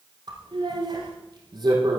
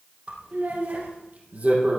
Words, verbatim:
Zipper